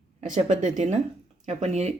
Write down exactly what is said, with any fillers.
अशा पद्धतीनं आपण हे